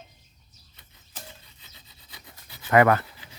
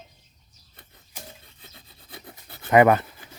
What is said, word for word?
ไผบ่